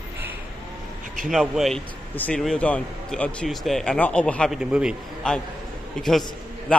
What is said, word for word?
I cannot wait to see Real Dawn on Tuesday, and not overhyping the movie, and because that